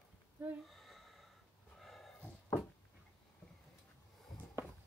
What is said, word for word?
All right.